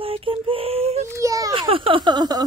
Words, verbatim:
I can be. Yes.